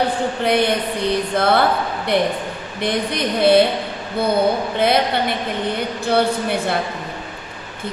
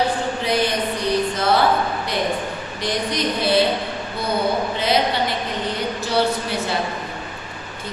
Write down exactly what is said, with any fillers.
to prayer series of days. Daisy है वो prayer करने के लिए चर्च में जाती है।